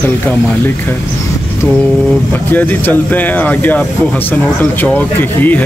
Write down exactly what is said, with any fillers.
Hotel का मालिक है। तो बकिया जी चलते हैं आगे, आपको हसन होटल चौक ही है।